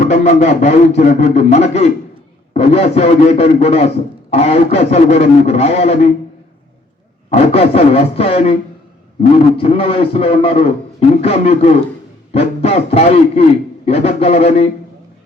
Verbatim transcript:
కుటుంబంగా భావించినటువంటి మనకి ప్రజాసేవ చేయడానికి కూడా ఆ అవకాశాలు కూడా మీకు రావాలని, అవకాశాలు వస్తాయని, మీరు చిన్న వయసులో ఉన్నారు, ఇంకా మీకు పెద్ద స్థాయికి ఎదగలరని